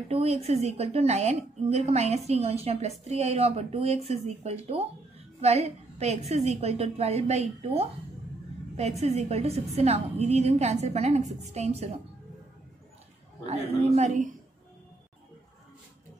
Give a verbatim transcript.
Two X is equal to nine, இங்கே இருக்க minus three இங்கே வந்துச்சுன்னா ப்ளஸ் த்ரீ ஆயிரும். அப்போ two X is equal to twelve. இப்போ X is equal to twelve by two. இப்போ எக்ஸ் இஸ் ஈக்குவல் டு சிக்ஸ்ன்னு ஆகும். இது இதுவும் கேன்சல் பண்ணால் எனக்கு சிக்ஸ் டைம்ஸ் வரும். அதே மாதிரி